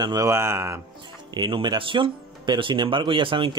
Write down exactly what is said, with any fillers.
Una nueva eh, numeración, pero sin embargo ya saben que